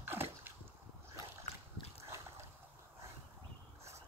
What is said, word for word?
(no speech)